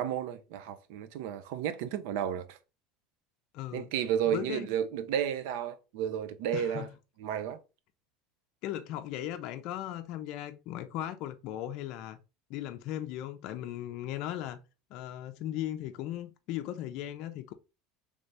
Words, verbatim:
môn thôi và học nói chung là không nhét kiến thức vào đầu được. Nên Ừ, kỳ vừa rồi với như cái được được D hay sao ấy, vừa rồi được D ra, may quá. cái lịch học vậy á, bạn có tham gia ngoại khóa câu lạc bộ hay là đi làm thêm gì không? Tại mình nghe nói là ờ, sinh viên thì cũng ví dụ có thời gian á thì cũng